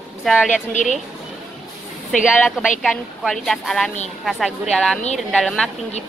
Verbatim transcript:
Bisa lihat sendiri. Segala kebaikan kualitas alami, rasa gurih alami, rendah lemak, tinggi